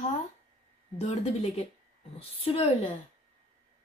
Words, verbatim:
Ha? Dördü bile ge... Nasıl öyle?